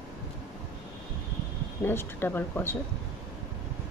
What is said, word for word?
next double crochet,